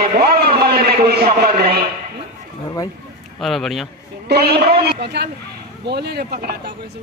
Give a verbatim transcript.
Ball वाले में कोई संपर्क नहीं। और भाई और बढ़िया तो बॉल ही पकड़ा था कोई